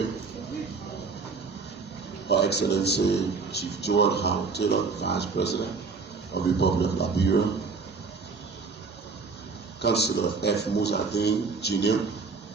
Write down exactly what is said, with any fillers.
Her Excellency Chief Joel Howard Taylor, Vice President of the Republic of Liberia, Councillor F. Mujahideen Junior